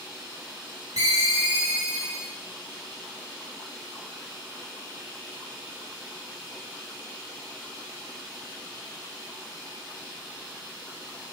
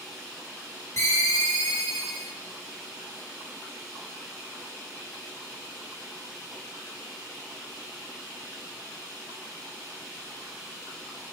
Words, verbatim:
(no speech)